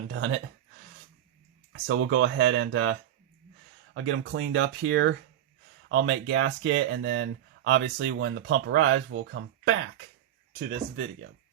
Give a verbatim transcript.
done it. So we'll go ahead and uh, I'll get them cleaned up here. I'll make gasket, and then obviously when the pump arrives, we'll come back to this video.